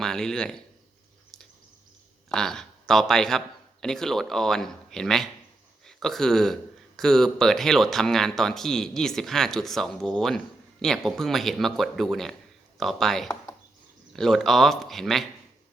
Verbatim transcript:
มาเรื่อยๆอ่าต่อไปครับอันนี้คือโหลดออนเห็นไหมก็คือคือเปิดให้โหลดทำงานตอนที่ ยี่สิบห้าจุดสอง โวลต์เนี่ยผมเพิ่งมาเห็นมากดดูเนี่ยต่อไปโหลดออฟเห็นไหม